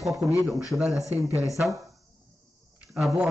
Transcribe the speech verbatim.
Trois premiers, donc cheval assez intéressant à voir